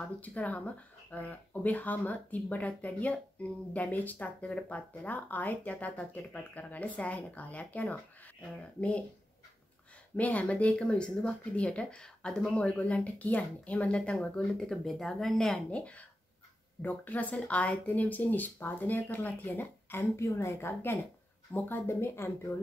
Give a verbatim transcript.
පාවිච්චි කරාම ඔබේ හැම තිබ්බටත් වැඩිය ඩැමේජ් තත්ත්වයකට පත් වෙලා ආයෙත් යථා තත්ත්වයට පත් කරගන්න සෑහෙන කාලයක් යනවා. මේ මේ හැම දෙයකම විසඳුමක් විදිහට අද මම ඔයගොල්ලන්ට කියන්නේ. එහෙම නැත්නම් ඔයගොල්ලොත් එක බෙදා ගන්න යන්නේ ડોક્ટર රසල් ආයතනය විසින් නිෂ්පාදනය කරලා තියෙන ඇම්පියුලා එකක් ගැන. මොකද්ද මේ ඇම්පියුලා?